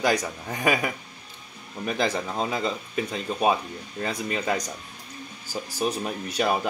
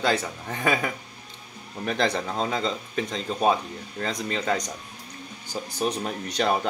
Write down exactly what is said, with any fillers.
带伞了，我没有带伞，然后那个变成一个话题了，原来是没有带伞，说说什么雨下好大。